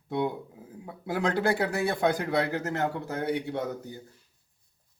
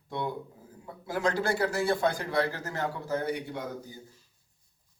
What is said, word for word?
तो मतलब मल्टीप्लाई करते हैं या फाइव से डिवाइड करते हैं, मैं आपको बताया एक ही बात होती है।